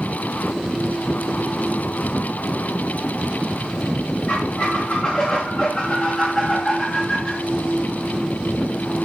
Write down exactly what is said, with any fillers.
(no speech)